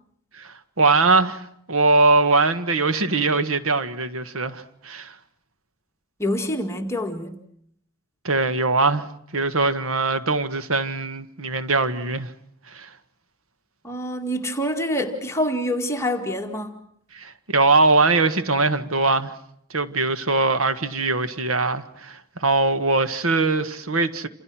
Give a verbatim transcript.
玩啊，我玩的游戏里也有一些钓鱼的，就是游戏里面钓鱼，对，有啊，比如说什么《动物之森》里面钓鱼，哦，你除了这个钓鱼游戏还有别的吗？有啊，我玩的游戏种类很多啊，就比如说 R P G 游戏啊，然后我是 Switch